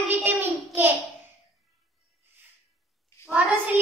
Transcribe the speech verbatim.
Vitamin K. What is